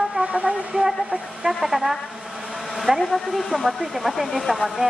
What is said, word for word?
頭に強い方きつかったかな。誰のスリップもついてませんでしたもんね。